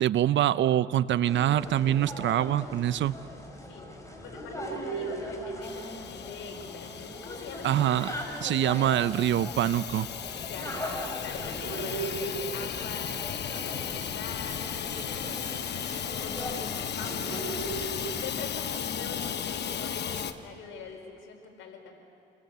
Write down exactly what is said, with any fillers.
de bomba o contaminar también nuestra agua con eso. Pues aparte es un río, es el, es el, este, ¿cómo se llama? Ajá, se llama el río Pánuco. Ya, entonces por el agua contaminada y entonces vamos, de pronto funcionamos mucho con el escenario de la destrucción total de la